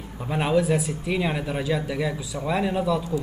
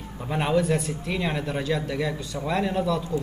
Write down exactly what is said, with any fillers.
طب انا عاوزها ستين يعني درجات دقائق وثواني، نضغط